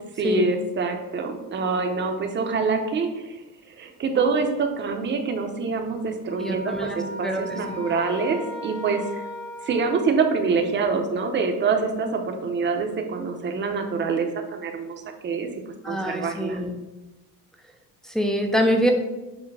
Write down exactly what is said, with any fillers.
Sí, Sí, exacto. Ay, no, pues ojalá que, que todo esto cambie, que no sigamos y yo destruyendo también pues espero espacios que sí. naturales y pues sigamos siendo privilegiados, ¿no? De todas estas oportunidades de conocer la naturaleza tan hermosa que es y pues Ay, conservarla. sí. Sí, también fíjate